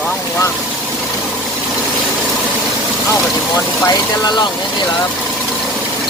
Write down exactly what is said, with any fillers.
ร้องว่าเข้าไปถึงมอนไปจะละล่องนี่สิครับ